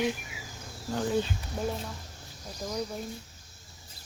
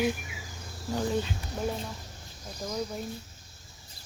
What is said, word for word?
નો લઈ બલેનો ધવલભાઈની